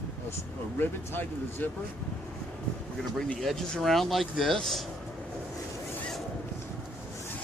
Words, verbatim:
a, a ribbon tied to the zipper. We're going to bring the edges around like this.